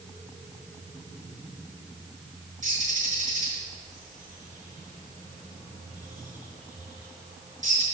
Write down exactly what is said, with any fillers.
(no speech)